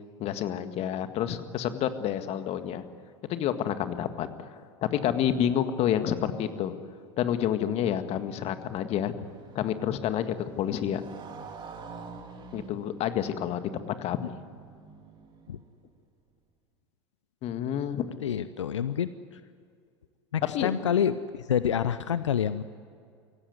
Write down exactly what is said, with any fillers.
nggak sengaja, terus kesedot deh saldonya. Itu juga pernah kami dapat. Tapi kami bingung tuh yang seperti itu. Dan ujung-ujungnya ya kami serahkan aja, kami teruskan aja ke kepolisian. Gitu aja sih kalau di tempat kami. Hmm, seperti itu. Ya mungkin next Tapi, time kali bisa diarahkan kali ya.